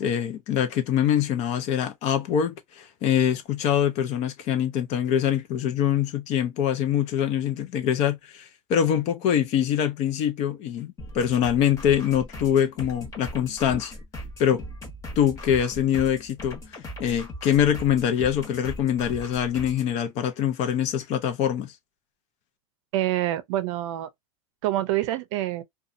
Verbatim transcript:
eh, la que tú me mencionabas era Upwork. He escuchado de personas que han intentado ingresar, incluso yo en su tiempo, hace muchos años intenté ingresar, pero fue un poco difícil al principio y personalmente no tuve como la constancia. Pero tú que has tenido éxito, eh, ¿qué me recomendarías o qué le recomendarías a alguien en general para triunfar en estas plataformas? Eh, bueno, como tú dices, eh,